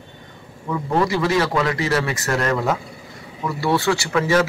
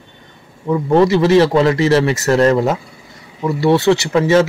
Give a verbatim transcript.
और बहुत ही वधिया क्वालिटी का मिक्सर है वाला और दो सौ छपंजा